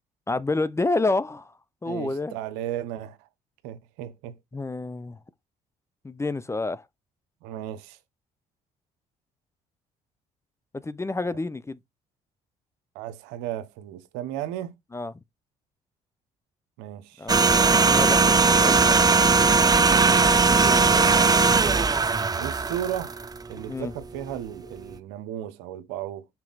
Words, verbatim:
اعمله اديله. هو ايش ده. تعالى انا. آه، اديني سؤال. ماشي. ما تديني حاجة ديني كده. عايز حاجة في الإسلام يعني؟ اه. ماشي. اه. إيه السورة اللي اتذكر فيها ال- الناموس أو البعوض؟